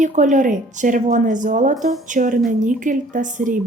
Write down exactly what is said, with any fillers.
Кольори – червоне золото, чорне нікель та срібло.